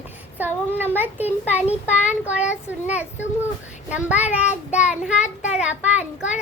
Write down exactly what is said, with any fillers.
সবক নাম্বার তিন, পানি পান করা সুন্নাত। সুমু নাম্বার এক, ডান হাত দ্বারা পান করা